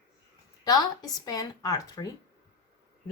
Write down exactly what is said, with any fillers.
T is pen R three.